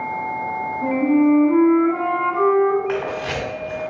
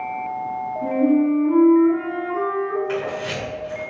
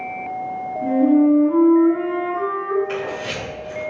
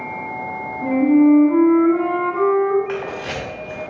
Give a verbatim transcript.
(no speech)